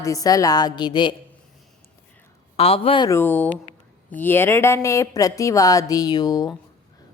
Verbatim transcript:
ವಾದಿಸಲಾಗಿದೆ. ಅವರು ಎರಡನೇ ಪ್ರತಿವಾದಿಯು